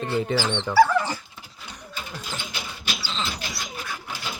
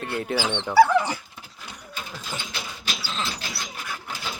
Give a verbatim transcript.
കയറ്റിയതാണ് കേട്ടോ.